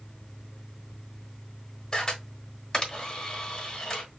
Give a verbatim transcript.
(no speech)